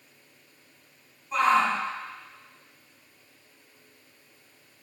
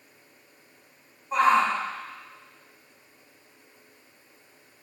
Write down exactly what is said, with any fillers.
(no speech)